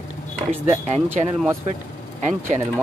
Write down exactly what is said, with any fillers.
It's the N channel MOSFET. N channel MOSFET